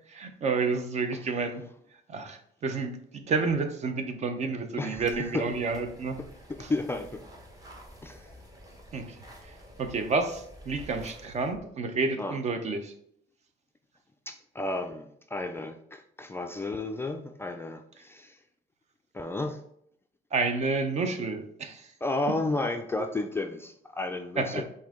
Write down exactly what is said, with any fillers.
Oh, das ist wirklich gemein. Ach, das sind, die Kevin-Witze sind wie die Blondinen-Witze, die werden irgendwie auch nie halten, ne? Ja. Okay. Okay, was liegt am Strand und redet ah. undeutlich? Ähm, eine Quassel, eine... Äh? Eine Nuschel. Oh mein Gott, den kenne ich. Eine Nuschel.